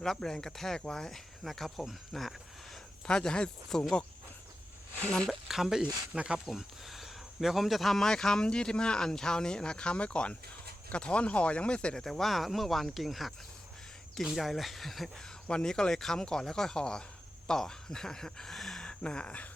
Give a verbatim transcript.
รับแรงกระแทกไว้นะครับผมนะถ้าจะให้สูงก็นั้นค้ำไปอีกนะครับผมเดี๋ยวผมจะทำไม้ค้ำยี่สิบห้าอันเช้านี้นะค้ำไว้ก่อนกระท้อนห่อยังไม่เสร็จแต่ว่าเมื่อวานกิ่งหักกิ่งใหญ่เลยวันนี้ก็เลยค้ำก่อนแล้วก็ห่อต่อนะ